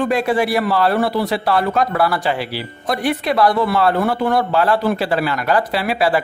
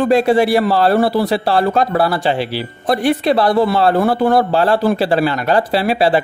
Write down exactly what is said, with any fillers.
मंसूबे के जरिए मालूनतुन से ताल्लुकात बढ़ाना चाहेगी और इसके बाद वो मालूनतुन और बालातुन के दरमियान गलतफहमी पैदा